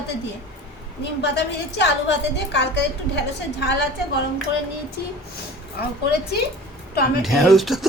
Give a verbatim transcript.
ভাতে দিয়ে নিম পাতা ভেজেছি আলু ভাতে দিয়ে। কালকে একটু ঢেঁড়সের ঝাল আছে, গরম করে নিয়েছি করেছি টমেটো।